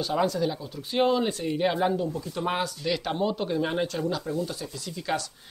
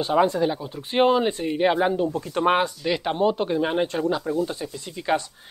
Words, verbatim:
los avances de la construcción, les seguiré hablando un poquito más de esta moto, que me han hecho algunas preguntas específicas